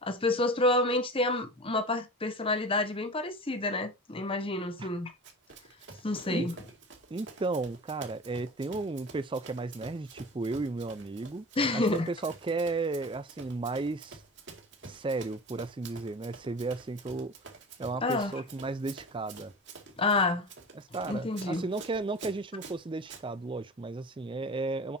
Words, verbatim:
As pessoas provavelmente têm uma personalidade bem parecida, né? Imagino, assim. Não sei. Então, cara, é, tem um pessoal que é mais nerd, tipo eu e o meu amigo. Mas tem um pessoal que é, assim, mais sério, por assim dizer, né? Você vê, assim, que eu, é uma ah. pessoa que mais dedicada. Ah, mas, cara, entendi. Assim, não que, não que a gente não fosse dedicado, lógico, mas, assim, é, é uma